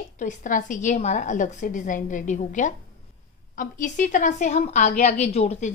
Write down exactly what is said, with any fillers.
तो इस तरह से ये हमारा अलग से डिजाइन रेडी हो गया। अब इसी तरह से हम आगे आगे जोड़ते